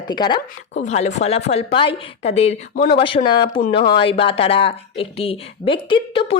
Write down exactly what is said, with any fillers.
জাতিকারা খুব ভালো ফলাফল পায়, তাদের মনোবাসনা পূর্ণ হয় বা তারা একটি ব্যক্তিত্বপূর্ণ